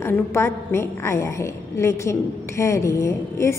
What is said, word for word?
अनुपात में आया है। लेकिन ठहरिए, इस